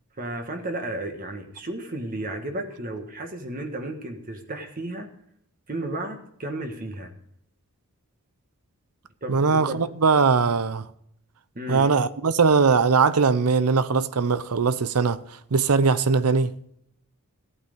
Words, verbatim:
ف- فانت لا يعني شوف اللي يعجبك، لو حاسس ان انت ممكن ترتاح فيها فيما بعد كمل فيها. ما طب انا خلاص طب بقى. امم انا مثلا انا عاتل امين ان انا خلاص كمل خلصت سنة، لسه ارجع سنة تاني.